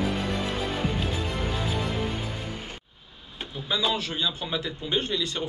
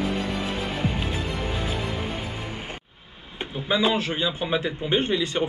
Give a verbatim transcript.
Donc maintenant je viens prendre ma tête plombée, je vais laisser refroidir.